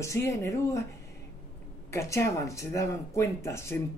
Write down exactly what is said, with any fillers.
Poesía y Neruda cachaban, se daban cuenta, sentían